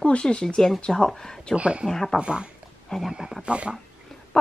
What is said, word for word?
故事时间之后，就会给他抱抱，来两爸爸抱抱。